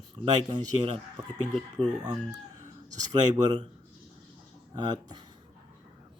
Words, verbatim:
like and share at pakipindot po ang subscriber at